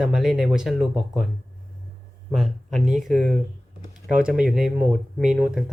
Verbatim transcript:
จะมาเล่นในเวอร์ชัน Roblox ก่อนมาอันนี้คือเราจะมาอยู่ในโหมดเมนูต่างๆ